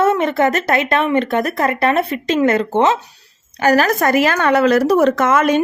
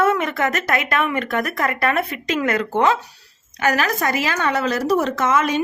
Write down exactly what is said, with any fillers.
இருக்காது, டைட்டாகவும் இருக்காது, கரெக்டான ஃபிட்டிங்கில் இருக்கும். அதனால் சரியான அளவுலேருந்து ஒரு கால் இன்ச்